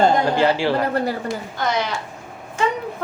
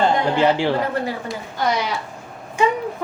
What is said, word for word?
lebih adil lah. Benar-benar benar. Uh, kan